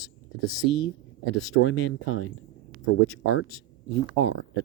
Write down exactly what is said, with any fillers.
to deceive and destroy mankind, for which arts you are